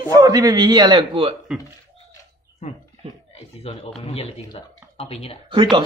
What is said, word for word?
โซ่ที่ไม่มีเฮียอะไรกับกูไอซีโซนโอมันเฮียอะไรจริงสัสต้องเป็นอย่างนี้แหละคือกับ